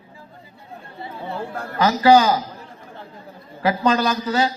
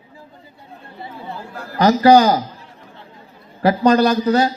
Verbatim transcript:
ಅಂಕ ಕಟ್ ಮಾಡಲಾಗುತ್ತದೆ.